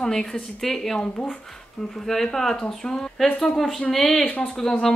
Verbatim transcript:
en électricité et en bouffe. Donc il faut faire hyper attention. Restons confinés et je pense que dans un